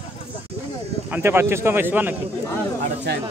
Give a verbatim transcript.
అంతే పట్టించుకొని ఇస్తాను.